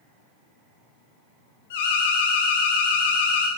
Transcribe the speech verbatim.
(no speech)